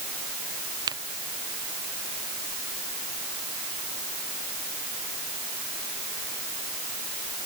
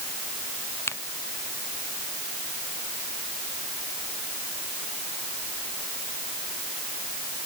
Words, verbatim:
(no speech)